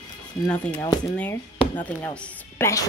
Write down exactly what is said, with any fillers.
Nothing else in there. Nothing else special.